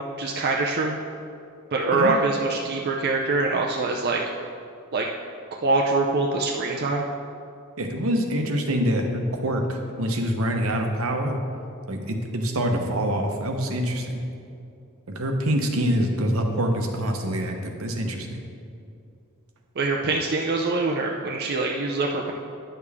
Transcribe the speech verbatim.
which is kind of true. But Uruk is a much deeper character and also has like like quadruple the screen time. It was interesting that Quirk, when she was running out of power, like it, it was starting to fall off. That was interesting. Like her pink skin is because her Quirk is constantly active. That's interesting. Wait, her pink skin goes away when her when she like uses up her